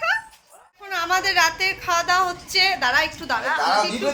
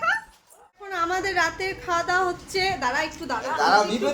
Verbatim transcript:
এখন আমাদের রাতের খাওয়া দাওয়া হচ্ছে, দাঁড়া একটু দাঁড়া।